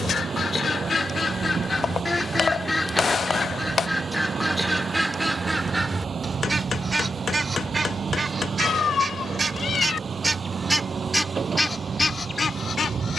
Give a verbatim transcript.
(no speech)